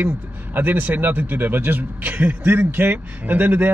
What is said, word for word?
I didn't say nothing to them. I just didn't came, yeah. And then the day